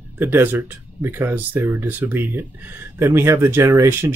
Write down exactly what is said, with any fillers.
the desert because they were disobedient. Then we have the generation